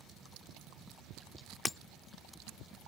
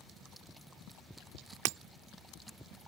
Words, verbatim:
(no speech)